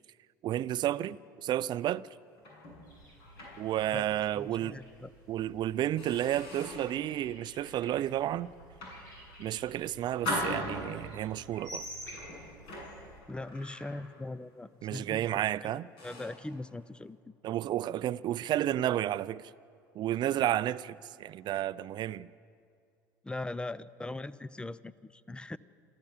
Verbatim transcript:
وهند صبري وسوسن بدر و... وال... وال... والبنت اللي هي الطفلة دي، مش طفلة دلوقتي طبعا، مش فاكر اسمها، بس يعني هي مشهورة برضه. لا مش عارف، لا لا لا ما مش جاي سمعتوش. معاك ها؟ لا ده اكيد ما سمعتوش قبل كده. طب وخ... وخ... وكان وفي خالد النبوي على فكرة، ونزل على نتفليكس، يعني ده ده مهم. لا لا طالما نتفليكس يبقى ما سمعتوش.